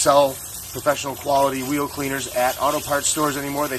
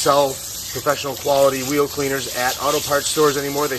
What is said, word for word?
sell professional quality wheel cleaners at auto parts stores anymore. They